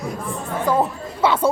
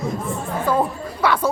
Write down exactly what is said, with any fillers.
手把手